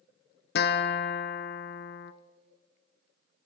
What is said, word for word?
(no speech)